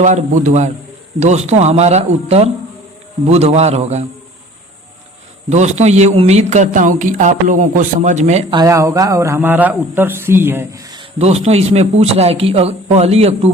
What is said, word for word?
बुधवार बुधवार दोस्तों हमारा उत्तर बुधवार होगा। दोस्तों ये उम्मीद करता हूँ कि आप लोगों को समझ में आया होगा और हमारा उत्तर सी है। दोस्तों इसमें पूछ रहा है कि पहली अक्टूबर